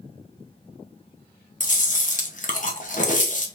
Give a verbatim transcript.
(no speech)